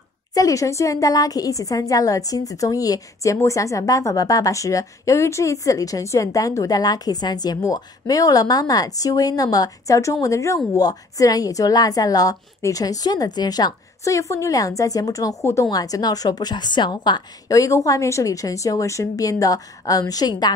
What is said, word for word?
在李承铉带 Lucky 一起参加了亲子综艺节目想想办法吧爸爸时，由于这一次李承铉单独带 Lucky 参加节目，没有了妈妈戚薇那么教中文的任务，自然也就落在了李承铉的肩上，所以父女俩在节目中的互动啊，就闹出了不少笑话。有一个画面是李承铉问身边的嗯摄影大